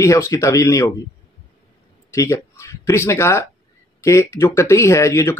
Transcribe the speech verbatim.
है उसकी तावील नहीं होगी। ठीक है। फिर इसने कहा कि जो कतई है, ये जो